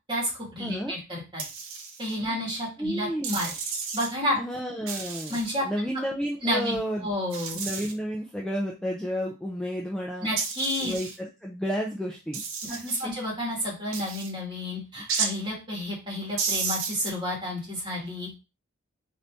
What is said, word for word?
त्याच खूप हं. रिलेटेड करतात. पेहला नशा पेहला हं. खुमार बघा ना, हां. म्हणजे आपण फक्त नवीन-नवीन नवीन अ, हो. नवीन-नवीन सगळं होतं जग, उमेद म्हणा किंवा नक्कीच. इतर सगळ्याच गोष्टी. नक्कीच, म्हणजे बघा ना, सगळं नवीन-नवीन पहिलं पे हे पहिलं प्रेमाची सुरुवात आमची झाली.